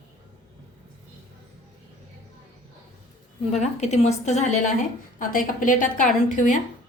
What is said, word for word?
बघा किती मस्त झालेला आहे. आता एका प्लेटात काढून ठेवूया.